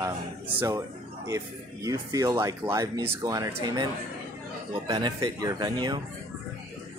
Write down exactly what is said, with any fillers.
Um, so if you feel like live musical entertainment will benefit your venue,